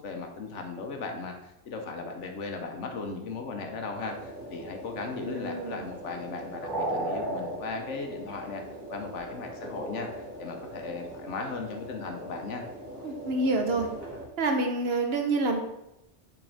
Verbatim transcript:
về mặt tinh thần đối với bạn mà, chứ đâu phải là bạn về quê là bạn mất luôn những cái mối quan hệ đó đâu ha. Thì hãy cố gắng giữ liên lạc với lại một vài người bạn và đặc biệt là người yêu của mình qua cái điện thoại nè, qua một vài cái mạng xã hội nha, để mà có thể thoải mái hơn trong cái tinh thần của bạn nha. Ừm, mình hiểu rồi. Tức là mình, ờ, đương nhiên là